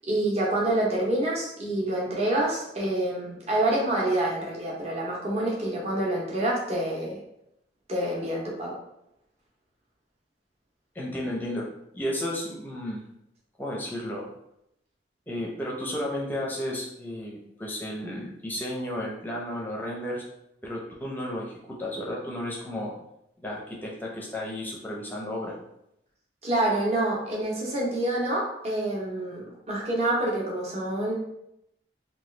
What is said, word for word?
Y ya cuando lo terminas y lo entregas, em, hay varias modalidades en realidad, pero la más común es que ya cuando lo entregas te, te envían tu pago. Entiendo, entiendo. Y eso es, mm, ¿cómo decirlo? Eh, pero tú solamente haces eh, pues el diseño, el plano, los renders, pero tú no lo ejecutas, ¿verdad? Tú no eres como la arquitecta que está ahí supervisando obra. Claro, no, en ese sentido no, em, más que nada porque como son